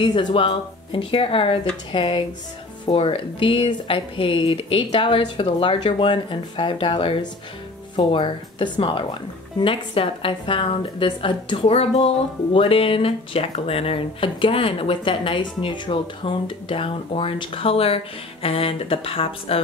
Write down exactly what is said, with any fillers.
these as well. And here are the tags for these. I paid eight dollars for the larger one and five dollars for the smaller one. Next up, I found this adorable wooden jack-o'-lantern. Again, with that nice neutral toned down orange color and the pops of